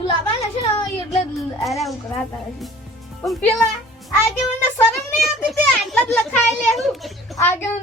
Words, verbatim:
લાબાને છે ને એટલે અરે હું કરાતા નથી પણ પેલા આગેવને શરમ નહીં આવતી તે આટલા જ લખાઈ લેવું આગેવન